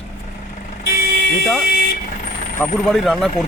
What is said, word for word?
এটা ঠাকুর বাড়ি রান্না করতে